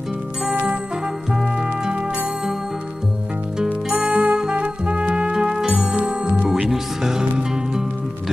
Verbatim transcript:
Oui, nous sommes